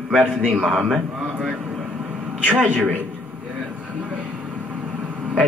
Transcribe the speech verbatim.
Master Muhammad. Treasure it.